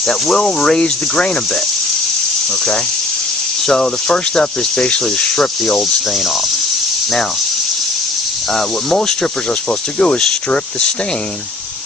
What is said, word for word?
that will raise the grain a bit. Okay? So the first step is basically to strip the old stain off. Now, uh, what most strippers are supposed to do is strip the stain